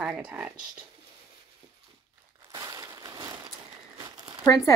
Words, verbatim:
tag attached. Princess